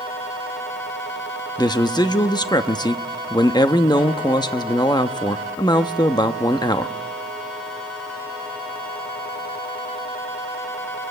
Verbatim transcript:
This residual discrepancy, when every known cause has been allowed for, amounts to about one hour.